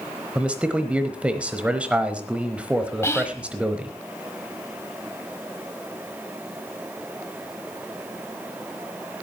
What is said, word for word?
From his thickly bearded face, his reddish eyes gleamed forth with a fresh instability.